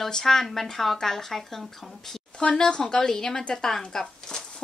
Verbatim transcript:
โลชั่นบรรเทาอาการระคายเคืองของผิวโทนเนอร์ของเกาหลีเนี่ยมันจะต่างกับ